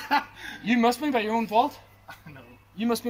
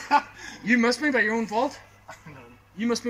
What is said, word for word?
You must be by your own fault. No. You must be.